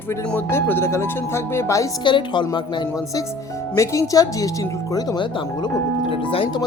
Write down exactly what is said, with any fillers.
ফিটের মধ্যে প্রতিটা কালেকশন থাকবে বাইশ carat hallmark nine one six, making charge GST include করে তোমাদের দামগুলো বলবো। প্রতিটা ডিজাইন তোমাদের